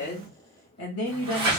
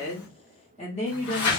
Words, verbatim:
And then you're going to